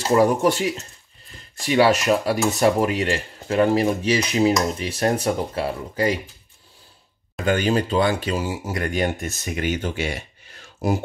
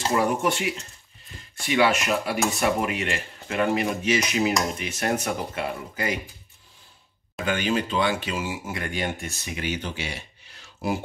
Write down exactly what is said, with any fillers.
mescolato così, si lascia ad insaporire per almeno dieci minuti senza toccarlo, ok? Guardate, io metto anche un ingrediente segreto che è un